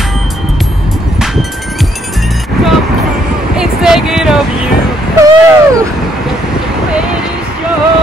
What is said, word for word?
It's taking of you. Woo!